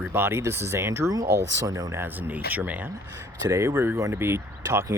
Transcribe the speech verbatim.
Everybody, this is Andrew, also known as Nature Man. Today we're going to be talking